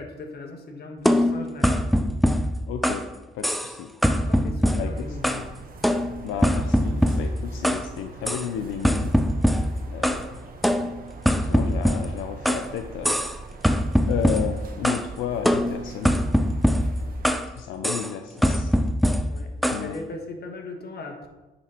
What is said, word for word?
Tout à fait raison, c'est bien le sol général. Ok, pas de soucis. Bah écoute, bah, merci. Bah, écoute, c'était une très bonne idée d'église. Euh, je la, je la refais peut-être euh, euh, une fois à une personne. C'est un bon exercice. Ouais, on avait passé pas mal de temps à